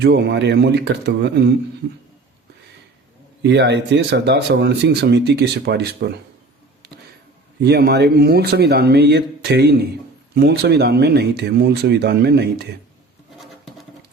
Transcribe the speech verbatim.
जो हमारे अमौलिक कर्तव्य ये आए थे सरदार सवर्ण सिंह समिति की सिफारिश पर। ये हमारे मूल संविधान में ये थे ही नहीं, मूल संविधान में नहीं थे, मूल संविधान में नहीं थे।